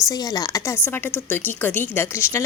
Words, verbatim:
सह्याला आता असं वाटत होतं की कधी एकदा कृष्णाला